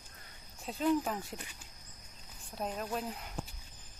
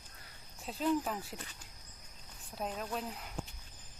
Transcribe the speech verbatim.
sa syung tong sidi serai ra guanya